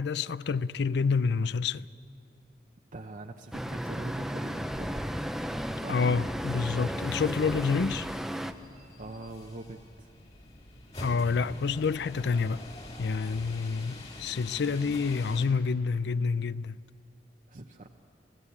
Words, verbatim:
أحداث أكتر بكتير جدا من المسلسل. ده نفس الفكرة. اه بالظبط. انت شفت لورد اوف ذا رينجز؟ اه وهوبت. اه لا بص، دول في حتة تانية بقى يعني. السلسلة دي عظيمة جدا جدا جدا. بس بصراحة